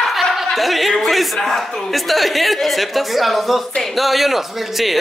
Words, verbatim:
Está bien, pues. Trato, está bien. ¿Aceptas? A los dos. Sí. No, yo no. Sí.